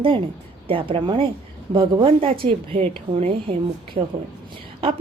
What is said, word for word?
त्याप्रमाणे भगवंताची भेट होणे हे मुख्य होय.